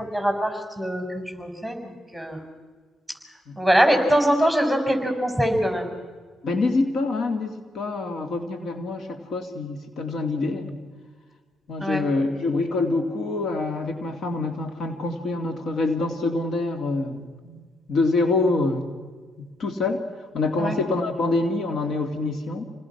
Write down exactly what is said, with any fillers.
premier appart, heu, que tu refais donc heu, donc voilà, mais de temps en temps, j'ai besoin de quelques conseils quand même. Ben, n'hésite pas, hein, n'hésite pas à revenir vers moi à chaque fois si si tu as besoin d'idées. Moi, Ouais. je je bricole beaucoup, heu, avec ma femme, on est en train de construire notre résidence secondaire, heu, de zéro, heu, tout seul. On a Ouais. commencé pendant la pandémie, on en est aux finitions.